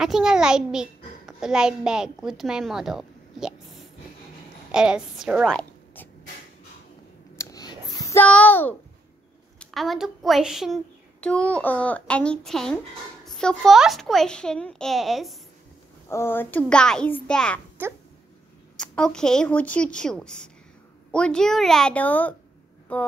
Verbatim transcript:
I think a light bag, light bag with my mother. Yes, it is right. So, I want to question to uh, anything. So, first question is uh, to guys that, okay, who'd you choose? Would you rather